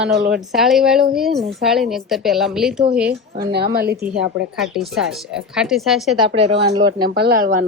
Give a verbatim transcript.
લોટ સાળી વાળો છે ને સાળીને એક તપેલા લીધો છે અને આમાં લીધી છે આપણે ખાટી છાશ. ખાટી છાશ છે તો આપણે રવાનો લોટ ને પલાળવાનો